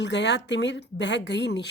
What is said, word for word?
गया तिमिर बह गई निशा।